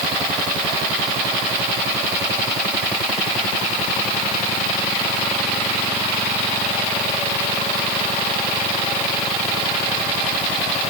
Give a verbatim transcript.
(no speech)